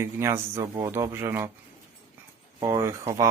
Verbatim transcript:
Gniazdo było dobrze, no pochowałem